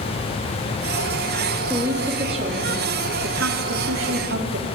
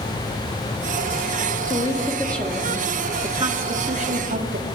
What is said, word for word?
Please take a chair. The Constitution of the